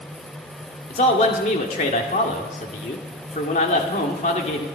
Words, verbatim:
It's all one to me what trade I follow, said the youth, for when I left home, father gave